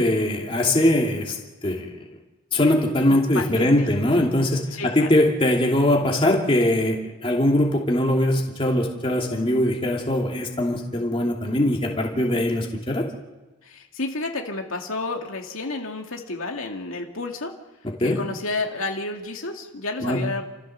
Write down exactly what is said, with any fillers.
te hace, este, suena totalmente diferente, ¿no? Entonces, Sí, ¿a ti claro. te te llegó a pasar que algún grupo que no lo hubieras escuchado, lo escucharas en vivo y dijeras: "Oh, esta música es buena también", y a partir de ahí lo escucharas? Sí, fíjate que me pasó recién en un festival en El Pulso, que Okey. conocí a a Little Jesus, ya los había